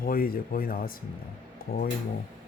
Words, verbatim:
거의 이제 거의 나왔습니다. 거의 뭐